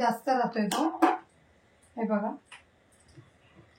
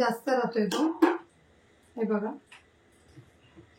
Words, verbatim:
जास्त राहतोय तो, हे बघा